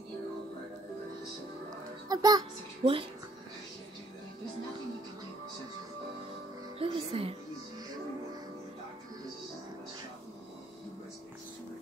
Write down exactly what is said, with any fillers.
Papa. What? What is that?